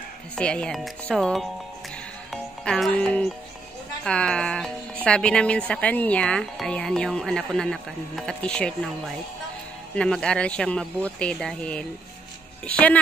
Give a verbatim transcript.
Kasi ayan. So, ang uh, sabi namin sa kanya, ayan yung anak ko na naka, naka t-shirt ng white, na mag-aral siyang mabuti dahil siya na